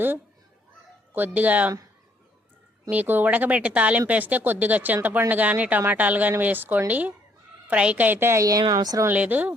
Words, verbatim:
కొద్దిగా మీకు ఉడకబెట్టి తాలింపు వేస్తే కొద్దిగా చింతపండు కానీ టమాటాలు కానీ వేసుకోండి. ఫ్రైకి అయితే ఏం అవసరం లేదు.